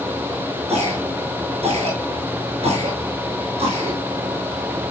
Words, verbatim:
(no speech)